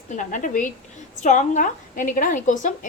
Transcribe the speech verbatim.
అంటే వెయిట్ స్ట్రాంగ్గా నేను ఇక్కడ నీకోసం